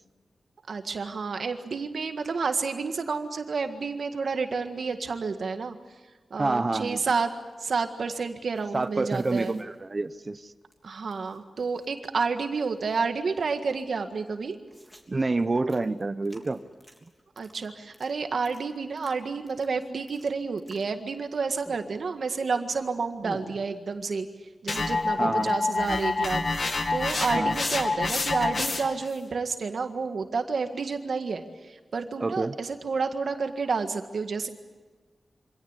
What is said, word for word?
अच्छा, हाँ, एफडी में मतलब हाँ, सेविंग्स अकाउंट से तो एफडी में थोड़ा रिटर्न भी अच्छा मिलता है ना। हाँ हाँ छः हाँ। सात सात परसेंट के अराउंड सात मिल परसेंट का जाता मेरे को है। मिल रहा है, यस यस। हाँ, तो एक आरडी भी होता है। आरडी भी ट्राई करी क्या आपने कभी? नहीं, वो ट्राई नहीं करा कभी, वो क्या होता अच्छा, अरे आरडी भी ना, आरडी मतलब एफडी की तरह ही होती है। एफडी में तो ऐसा करते हैं ना, हम ऐसे लमसम अमाउंट डाल दिया एकदम से, जैसे जितना है? भी हाँ हाँ। पचास हजार, एक लाख। तो आरडी में क्या होता है ना कि आरडी का जो इंटरेस्ट है ना, वो होता तो एफडी जितना ही है, पर तुम ना ओके। ऐसे थोड़ा थोड़ा करके डाल सकते हो। जैसे